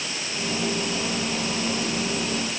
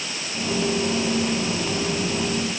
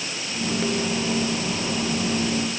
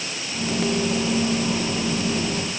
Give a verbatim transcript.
(no speech)